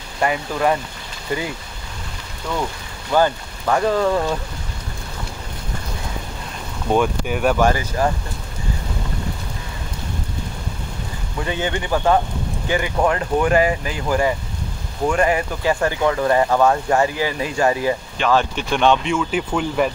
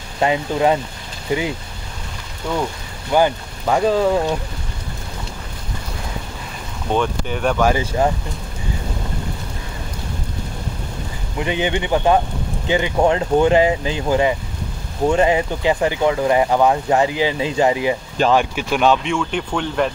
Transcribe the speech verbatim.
Time to run. Three to one भागो. बहुत तेज है बारिश यार. मुझे ये भी नहीं पता कि रिकॉर्ड हो रहा है नहीं हो रहा है. हो रहा है तो कैसा रिकॉर्ड हो रहा है, आवाज़ जा रही है नहीं जा रही है. यार कितना ब्यूटीफुल वेदर